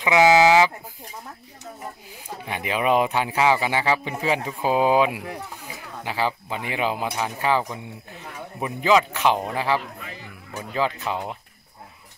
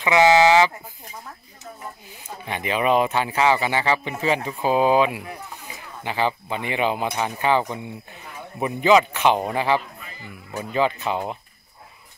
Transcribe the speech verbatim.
ครับอ่าเดี๋ยวเราทานข้าวกันนะครับเพื่อนๆทุกคนนะครับวันนี้เรามาทานข้าวกันบนยอดเขานะครับบนยอดเขา